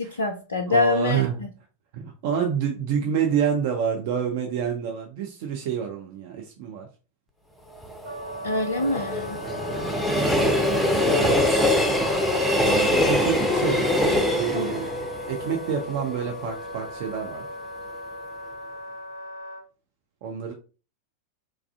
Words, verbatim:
Köfte, dövme. Ona ona dü- düğme diyen de var, dövme diyen de var. Bir sürü şey var onun ya, ismi var. Öyle mi? Ekmekle yapılan böyle farklı farklı şeyler var. Onları